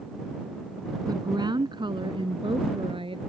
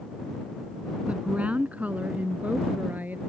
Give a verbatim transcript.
A ground color in both varieties.